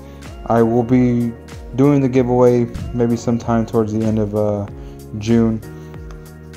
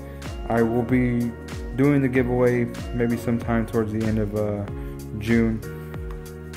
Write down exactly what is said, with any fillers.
I will be doing the giveaway maybe sometime towards the end of uh, June.